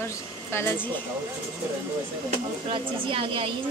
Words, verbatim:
और काला जी और प्राची जी आगे आइए।